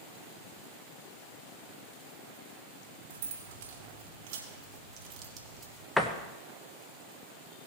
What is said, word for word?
(no speech)